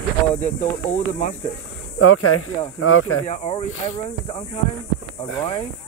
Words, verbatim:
Uh, the, the old masters. Okay. Yeah. To okay. Sure they are already everyone is on time, arrive.